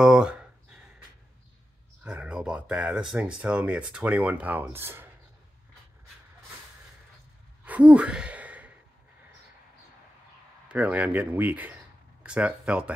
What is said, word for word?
Oh, I don't know about that. This thing's telling me it's twenty-one pounds. Whew. Apparently I'm getting weak because that felt the